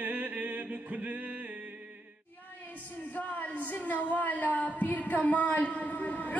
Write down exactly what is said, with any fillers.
يا شنغال جنة والا بير كمال